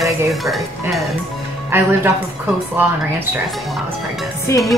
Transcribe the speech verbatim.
I gave birth, and I lived off of coleslaw and ranch dressing while I was pregnant. See, you